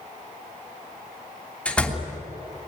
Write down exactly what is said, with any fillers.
(no speech)